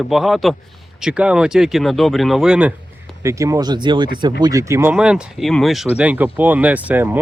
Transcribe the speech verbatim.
багато. Чекаємо тільки на добрі новини, які можуть з'явитися в будь-який момент, і ми швиденько понесемо.